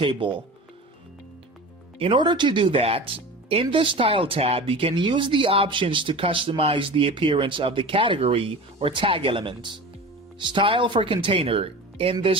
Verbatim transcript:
table. In order to do that, in the Style tab, you can use the options to customize the appearance of the category or tag element. Style for container. In this